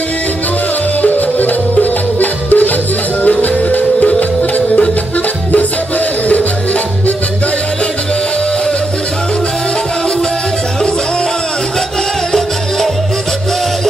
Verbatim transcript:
(no speech)